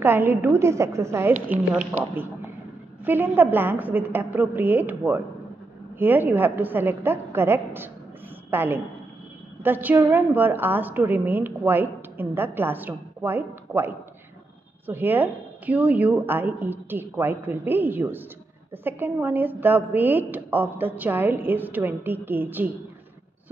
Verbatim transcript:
Kindly do this exercise in your copy. Fill in the blanks with appropriate word. Here you have to select the correct spelling. The children were asked to remain quiet in the classroom. Quiet, quiet. So here Q U I E T, quiet will be used. The second one is the weight of the child is twenty kilograms.